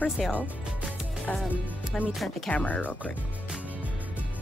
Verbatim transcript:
for sale. Um, let me turn the camera real quick.